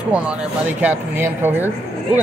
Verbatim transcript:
What's going on, everybody? Captain Namco here. We're